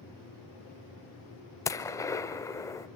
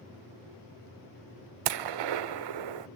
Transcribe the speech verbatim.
(no speech)